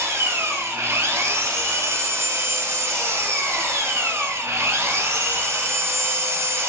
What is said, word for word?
(no speech)